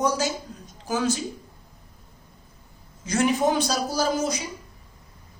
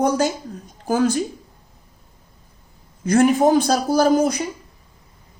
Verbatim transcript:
बोल दें, कौन सी? Uniform circular motion,